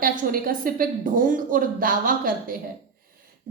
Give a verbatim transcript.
Touch होने का, सिर्फ एक ढोंग और दावा करते हैं।